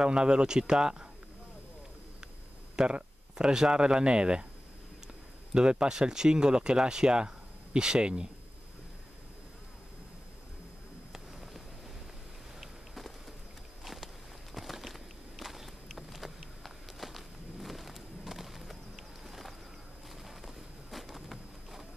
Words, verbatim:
una velocità per fresare la neve, dove passa il cingolo che lascia i segni.